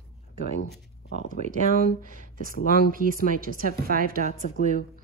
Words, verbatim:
going all the way down. This long piece might just have five dots of glue.